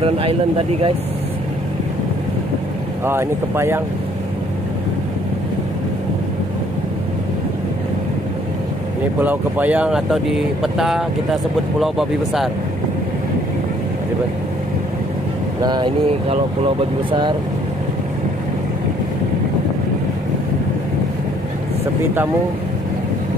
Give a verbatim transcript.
Island tadi guys. Ah, ini Kepayang. Ini Pulau Kepayang atau di peta kita sebut Pulau Babi Besar. Nah, ini kalau Pulau Babi Besar. Sepi tamu.